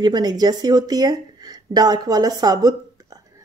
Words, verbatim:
तकरीबन एक जैसी होती है। डार्क वाला साबुत